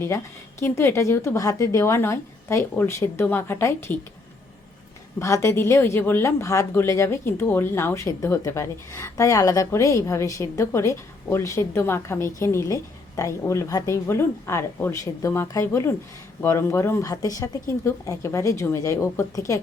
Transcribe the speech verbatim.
কিন্তু এটা যেহেতু ভাতে দেওয়া নয় তাই ওল সেদ্ধ মাখাটাই ঠিক। ভাতে দিলে ওই যে বললাম ভাত গলে যাবে, কিন্তু ওল নাও সেদ্ধ হতে পারে, তাই আলাদা করে এইভাবে সেদ্ধ করে ওল সেদ্ধ মাখা মেখে নিলে, তাই ওল ভাতেই বলুন আর ওল সেদ্ধ মাখাই বলুন, গরম গরম ভাতের সাথে কিন্তু একেবারে জমে যায়। ওপর থেকে